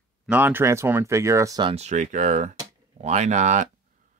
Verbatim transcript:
Non-transforming figure of Sunstreaker. Why not?